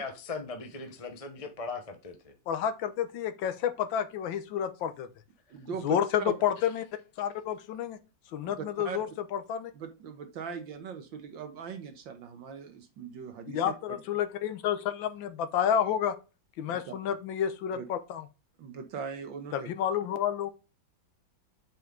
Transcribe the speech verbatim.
अक्सर नबी करीम सल्लल्लाहु अलैहि वसल्लम ये पढ़ा करते थे पढ़ा करते थे ये कैसे पता कि वही सूरत पढ़ते थे? जोर से तो पढ़ते नहीं थे, सारे लोग सुनेंगे, सुन्नत में तो जोर से पढ़ता नहीं। बताया गया ना रसूल, अब आएंगे इंशाल्लाह हमारे जो हदीस, या तो रसूल करीम सल्लल्लाहु अलैहि वसल्लम ने बताया होगा कि मैं सुन्नत में ये सूरत पढ़ता हूँ, बताए तभी मालूम होगा लोग।